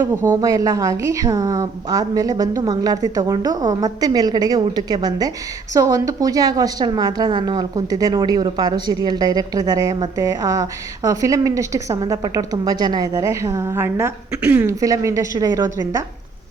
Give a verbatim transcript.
ಹೋಮ ಎಲ್ಲ ಆಗಿ ಆದಮೇಲೆ ಬಂದು ಮಂಗಳಾರತಿ ತೊಗೊಂಡು ಮತ್ತೆ ಮೇಲ್ಗಡೆಗೆ ಊಟಕ್ಕೆ ಬಂದೆ. ಸೊ ಒಂದು ಪೂಜೆ ಆಗೋ ಅಷ್ಟರಲ್ಲಿ ಮಾತ್ರ ನಾನು ಅಲ್ಲಿ ಕುಂತಿದ್ದೆ. ನೋಡಿ ಇವರು ಪಾರು ಸೀರಿಯಲ್ ಡೈರೆಕ್ಟರ್ ಇದ್ದಾರೆ, ಮತ್ತು ಫಿಲಮ್ ಇಂಡಸ್ಟ್ರಿಗೆ ಸಂಬಂಧಪಟ್ಟವ್ರು ತುಂಬ ಜನ ಇದ್ದಾರೆ. ಅಣ್ಣ ಫಿಲಮ್ ಇಂಡಸ್ಟ್ರಿಲೇ ಇರೋದ್ರಿಂದ